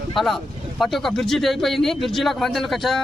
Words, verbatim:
అలా ప్రతి ఒక్క బ్రిడ్జి తెగిపోయింది. బ్రిడ్జిలకు మధ్యలో